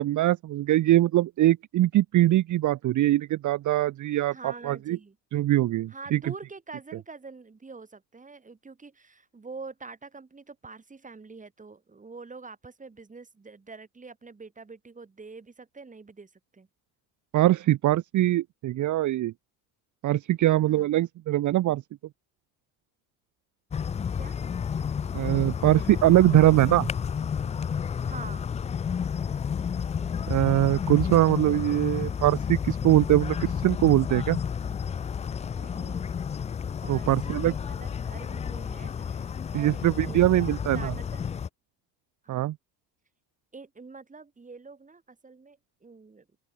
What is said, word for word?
तो मैं समझ गया ये मतलब एक इनकी पीढ़ी की बात हो रही है, इनके दादाजी या पापा हाँ जी, जी। जो भी हो गए। हाँ, ठीक है, दूर ठीक के है, ठीक है। कज़न-कज़न भी हो सकते हैं अ, क्योंकि वो टाटा कंपनी तो पारसी फैमिली है, तो वो लोग आपस में बिज़नेस ड डायरेक्टली अपने बेटा-बेटी को दे भी सकते हैं, नहीं भी दे सकते। पारसी पारसी है क्या ये? पारसी क्या मतलब हाँ, अलग से धर्म है ना पारसी तो। क्या? अ, पारसी अलग धर्म है ना। हाँ, अ, कौन सा मतलब ये पारसी किसको बोलते हैं मतलब क्रिश्चियन को बोलते हैं क्या? तो पारसी क्रिश्चियन अलग। तो अलग है ये है। ये सिर्फ इंडिया में ही मिलता है ना। ज़्यादातर हाँ। ए, मतलब ये लोग ना असल में